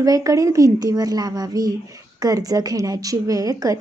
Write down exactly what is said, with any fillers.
पूर्वेकडील भिंतीवर लावावी. कर्ज घेण्याची वेळ कधी